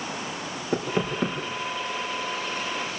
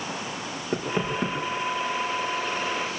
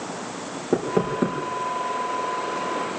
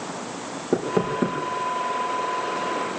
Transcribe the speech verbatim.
(no speech)